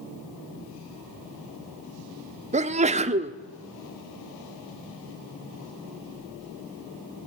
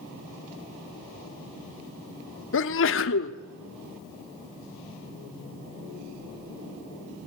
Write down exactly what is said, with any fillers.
(no speech)